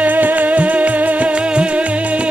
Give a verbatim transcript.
(no speech)